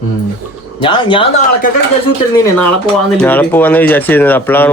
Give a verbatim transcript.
ഞാൻ ഞാൻ നാളെ നാളെ പോവാന്ന് നാളെ പോവാന്ന് വിചാരിച്ചിരുന്നത്. അപ്പോഴാണ്